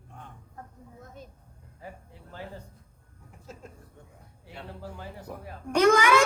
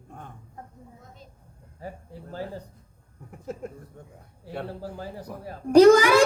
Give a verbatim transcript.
एक माइनस एक number minus हो गया।